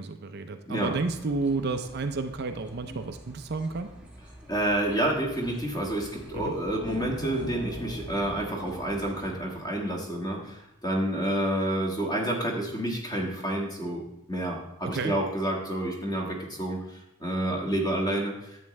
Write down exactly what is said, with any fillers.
so geredet. Aber ja. denkst du, dass Einsamkeit auch manchmal was Gutes haben kann? Äh, ja, definitiv. Also es gibt auch, äh, Momente, in denen ich mich äh, einfach auf Einsamkeit einfach einlasse. Ne? Dann äh, so Einsamkeit ist für mich kein Feind so mehr. Habe okay. ich dir auch gesagt. So ich bin ja weggezogen, äh, lebe alleine.